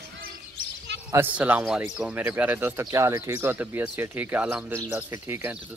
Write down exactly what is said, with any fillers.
अस्सलाम वालेकुम मेरे प्यारे दोस्तों, क्या हाल है? ठीक हो? तबीयत से ठीक है? अल्हम्दुलिल्लाह से ठीक है। तो